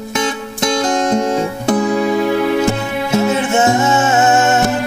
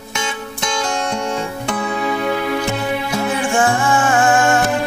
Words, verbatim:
verdad.